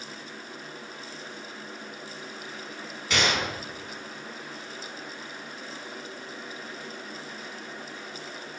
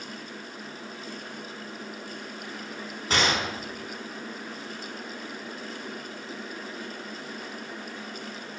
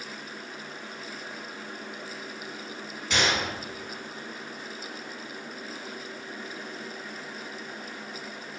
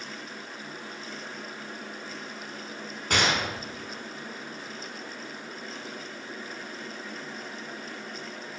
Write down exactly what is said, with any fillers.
(no speech)